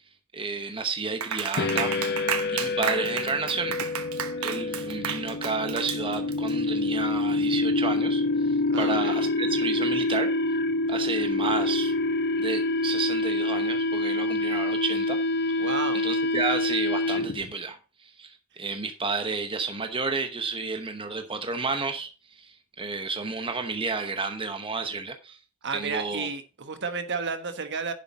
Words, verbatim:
eh, nacida y criada acá, y mi padre es de Encarnación. Él vino acá a la ciudad cuando tenía dieciocho años para hacer el servicio militar, hace más de sesenta y dos años, porque él va a cumplir ahora ochenta. Wow. Entonces ya hace bastante tiempo ya. Eh, mis padres ya son mayores, yo soy el menor de cuatro hermanos. Eh, somos una familia grande, vamos a decirle. Ah, Tengo... mira, y justamente hablando acerca de la